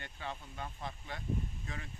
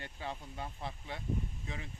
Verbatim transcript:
Etrafından farklı görüntüler